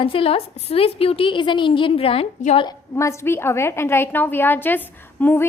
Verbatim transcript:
Concealers. Swiss Beauty is an Indian brand. You all must be aware, and right now we are just moving